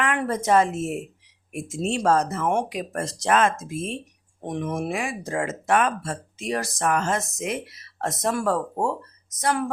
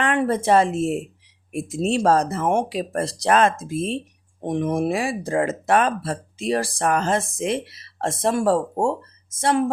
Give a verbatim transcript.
प्राण बचा लिए। इतनी बाधाओं के पश्चात भी उन्होंने दृढ़ता, भक्ति और साहस से असंभव को संभव